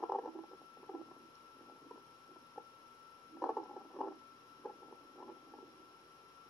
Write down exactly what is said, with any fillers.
(no speech)